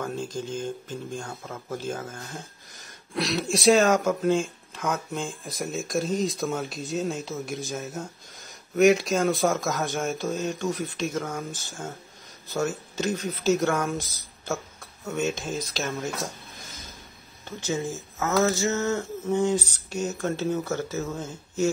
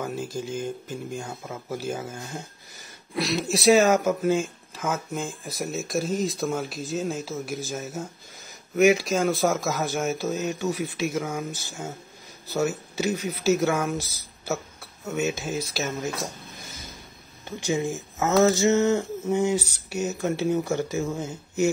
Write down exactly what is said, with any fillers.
बांधने के लिए पिन भी यहाँ पर आपको दिया गया है। इसे आप अपने हाथ में ऐसे लेकर ही इस्तेमाल कीजिए, नहीं तो गिर जाएगा। वेट के अनुसार कहा जाए तो ये to fifty grams sorry three fifty grams तक वेट है इस कैमरे का। तो चलिए आज मैं इसके कंटिन्यू करते हुए ये